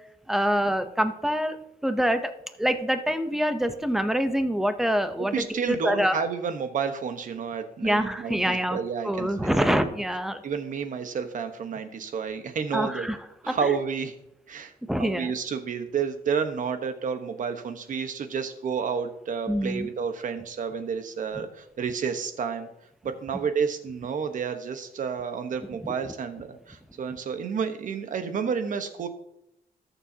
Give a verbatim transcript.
Uh, compare to that, like that time we are just memorizing what uh, We what a still teachers are. don't Uh, have even mobile phones, you know, at, at yeah, yeah, nineties. yeah, of Yeah, yeah, I can course. say that. Yeah. Even me myself, I'm from nineties, so I I know that Uh, how we how we yeah. used to be. There's there are not at all mobile phones. We used to just go out, uh, play with our friends uh, when there is uh, recess time. But nowadays, no, they are just uh, on their mobiles and uh, so and so. In my in I remember in my school.